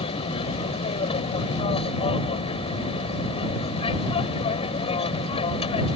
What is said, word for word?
(no speech)